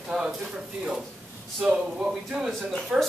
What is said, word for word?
uh, different fields. So what we do is in the first